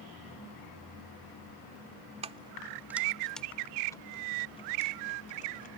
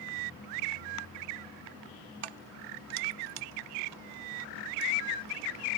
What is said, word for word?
(no speech)